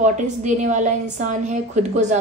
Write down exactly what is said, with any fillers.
importance देने वाला इंसान है, खुद को